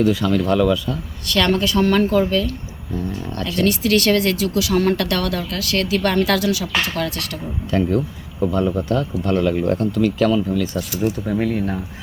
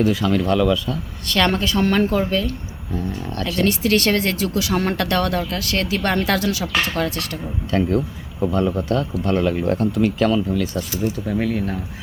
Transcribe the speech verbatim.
শুধু স্বামীর ভালোবাসা, সে আমাকে সম্মান করবে, একজন স্ত্রী হিসেবে যে যোগ্য সম্মানটা দেওয়া দরকার সে দিবে, আমি তার জন্য সব কিছু করার চেষ্টা করবো। থ্যাংক ইউ, খুব ভালো কথা, খুব ভালো লাগলো। এখন তুমি কেমন ফ্যামিলি চাচ্ছো? যৌথ ফ্যামিলি না